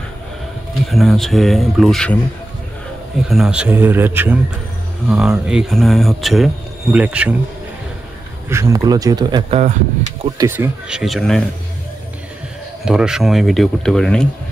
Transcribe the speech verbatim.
এখানে আছে blue shrimp, এখানে আছে রেড শ্রিম্প, আর এখানে হচ্ছে ব্ল্যাক শ্রিম্প। শ্রিম্পগুলো যেহেতু একা করতেছি সেই জন্যে ধরার সময় ভিডিও করতে পারি নাই।